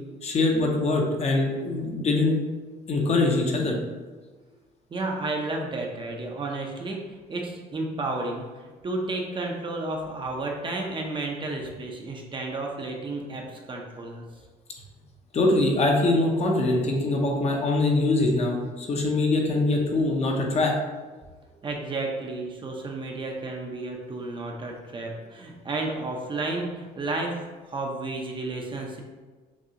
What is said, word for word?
shared what worked and didn't encourage each other. Yeah, I love that idea. Honestly, it's empowering to take control of our time and mental space instead of letting apps control us. Totally, I feel more confident thinking about my online usage now. Social media can be a tool, not a trap. Exactly, social media can be a tool, not a trap. And offline life, hobbies, relationship.